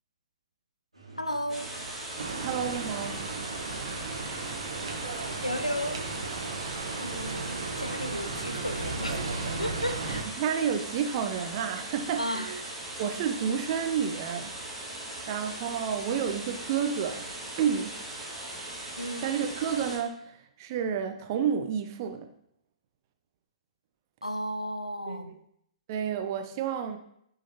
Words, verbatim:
Hello，Hello，你好。聊聊家里有几口人啊？啊，我是独生女，然后我有一个哥哥，但这个哥哥呢是同母异父的，哦，所以我希望